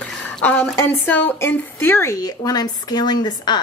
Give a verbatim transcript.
Um, and so in theory, when I'm scaling this up,